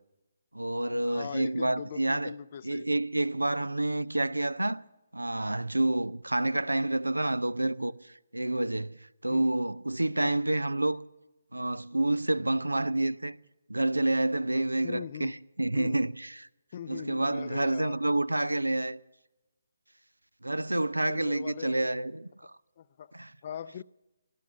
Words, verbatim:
और हाँ, एक एक एक दो बार दो तीन याद है, तीन रुपए ए, से ही। एक एक बार हमने क्या किया था, आ, जो खाने का टाइम रहता था ना दोपहर को एक बजे, तो हम्म। उसी टाइम हम्म। पे हम लोग आ, स्कूल से बंक मार दिए थे, घर चले आए थे बैग वैग रख हम्म। हम्म। के। उसके बाद अरे घर से यार, मतलब उठा के ले आए, घर से उठा के फिर घर लेके वाले चले हमें, आए। हाँ फिर